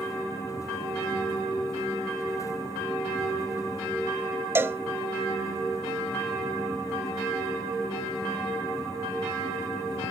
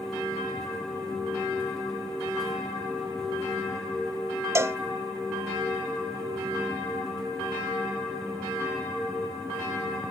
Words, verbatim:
(no speech)